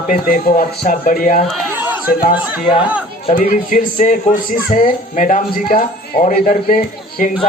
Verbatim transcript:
पे देखो अच्छा बढ़िया से नाच किया। तभी भी फिर से कोशिश है मैडम जी का। और इधर पे